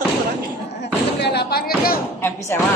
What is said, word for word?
Itu beli apaan kagak? M P seven.